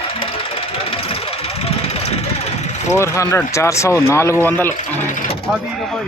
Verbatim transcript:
four hundred చార్ సౌ నాలుగు వందలు